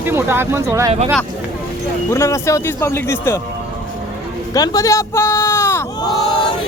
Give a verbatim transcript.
किती मोठा आगमन सोहळा आहे बघा, पूर्ण रस्त्यावरतीच पब्लिक दिसतं. गणपती बाप्पा